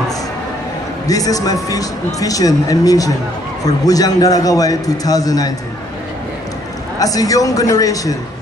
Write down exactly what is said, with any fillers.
This is my vision and mission for Bujang Darah Gawai twenty nineteen. As a young generation,